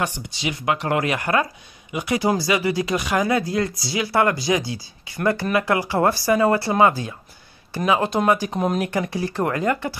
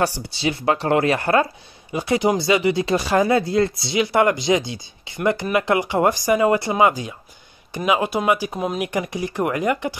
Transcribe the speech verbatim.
خاص بالتسجيل في بكالوريا حرار، لقيتهم زادوا ديك الخانه ديال تسجيل طلب جديد كيف ما كنا كنلقاوها في السنوات الماضيه. كنا اوتوماتيكمون ملي كنكليكيو عليها